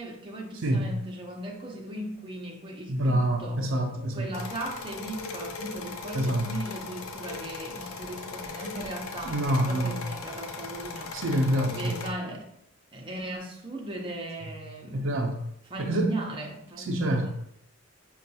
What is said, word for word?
Perché poi Sì, giustamente, cioè, quando è così, tu inquini que- il brava, tutto, esatto, quella esatto, tratta è piccola, appunto, che poi se tu esatto. dici addirittura che non corrisponde neanche in realtà, No, anche quello che no, mi cala un sì, esatto, è, è- è assurdo ed è è reato. fa Perché se... indignare, fa Sì, certo. indignare.